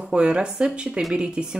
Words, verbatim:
сухое рассыпчатое, берите